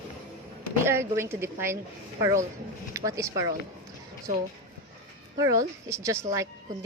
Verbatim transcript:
we are going to define parole. What is parole? So parole is just like